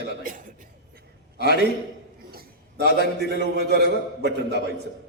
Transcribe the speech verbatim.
नाही आणि दादांनी दिलेल्या उमेदवाराला बटन दाबायचं.